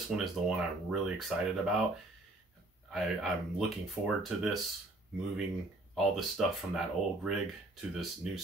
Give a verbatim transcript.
This one is the one I'm really excited about. I, I'm looking forward to this, moving all the stuff from that old rig to this new